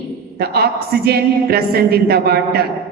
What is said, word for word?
the oxygen present in the water.